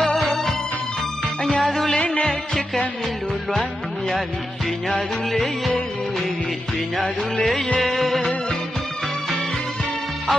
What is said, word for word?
အညာသူလေးနဲ့ချစ်ခဲ့မိလို့လွမ်းမရပြီရွှေညာသူလေးရဲ့ရွှေညာသူလေးရဲ့